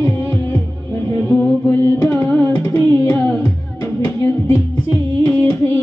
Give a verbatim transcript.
Mahbubul बाक़िया Muhiyuddin Sheikh